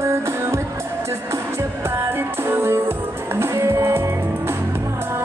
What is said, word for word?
do it, just put your body to it, yeah.